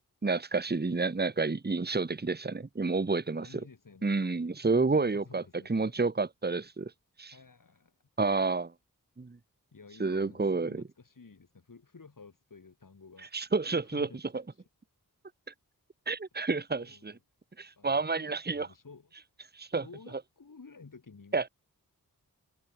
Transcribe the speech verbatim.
懐かしい、な、なんか印象的でしたね。今覚えてますよ。いいですね。うなんか、ん、すごい良かった。気持ちよかったです。あああ、いや、今すもすごい懐ごい。かしいですね。フル、フルハウスという単語がそうそうそ頭にうそう。浮かびました。フランス。もう、あまあ、あんまりないよ。れいくつだろうな、小、そう小そう。学校ぐらいの時にいや